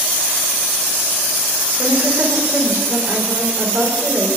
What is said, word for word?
When the second thing that I was about to leave,